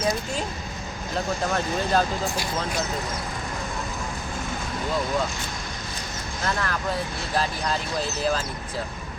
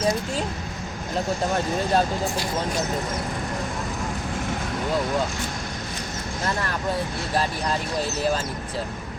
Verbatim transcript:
આવી હતી એટલે કોઈ તમારી જોડે જ આવતો તો ફોન કરતો હતો. હોવા હોવા ના ના આપણે જે ગાડી સારી હોય એ લેવાની જ છે.